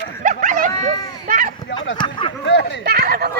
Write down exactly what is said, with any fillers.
Đéo là xung đấy.